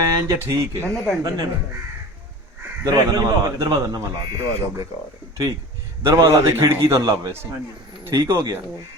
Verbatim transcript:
ਇੰਜ ਠੀਕ ਹੈ ਬੰਨੇ ਬੰਨੇ ਦਰਵਾਜ਼ਾ ਨਵਾਂ ਲਾ ਦਰਵਾਜ਼ਾ ਨਵਾਂ ਲਾ ਦਰਵਾਜ਼ਾ ਬੇਕਾਰ ਠੀਕ ਦਰਵਾਜ਼ਾ ਤੇ ਖਿੜਕੀ ਤੋਂ ਲੱਭ ਵੈਸੇ ਠੀਕ ਹੋ ਗਿਆ।